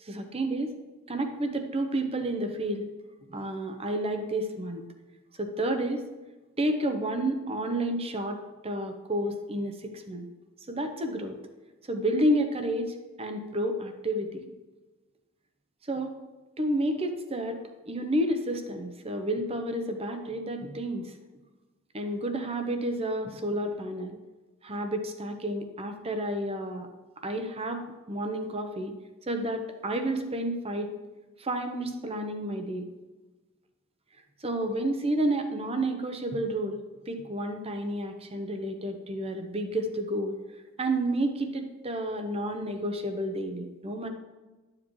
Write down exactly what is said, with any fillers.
So second is connect with the two people in the field. Uh, I like this month. So third is take a one online short uh, course in a six month. So that's a growth. So building a courage and proactivity. So to make it that you need a system. So willpower is a battery that drains, and good habit is a solar panel. Habit stacking after I uh, I have morning coffee, so that I will spend five five minutes planning my day. So when see the ne- non-negotiable rule, pick one tiny action related to your biggest goal and make it a uh, non-negotiable daily. No matter